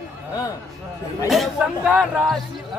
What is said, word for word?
संघ राशि